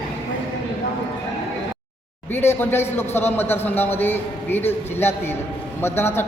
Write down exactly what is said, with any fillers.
बीड एकोणचाळीस लोकसभा मतदारसंघामध्ये बीड जिल्ह्यातील मतदानाचा